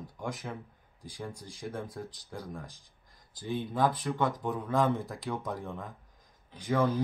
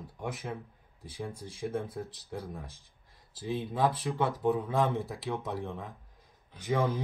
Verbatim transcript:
osiem tysięcy siedemset czternaście. Czyli na przykład porównamy takiego paliona, gdzie on